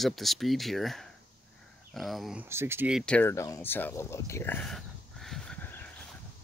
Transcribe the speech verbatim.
Up the speed here. um, sixty-eight Pterodon. Let's have a look here.